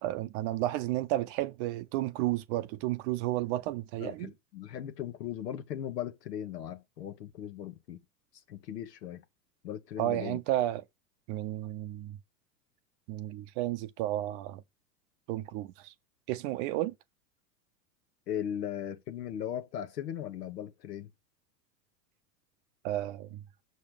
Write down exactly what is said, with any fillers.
انا ملاحظ ان انت بتحب توم كروز برضو. توم كروز هو البطل متهيألي. بحب توم كروز برضه. فيلم بالت ترين لو عارف، هو توم كروز برضه فيه بس كان كبير شويه. بالت ترين اه ده يعني جامد. انت من من الفانز بتوع توم كروز. اسمه ايه قلت؟ الفيلم اللي هو بتاع سيفن ولا بالت ترين؟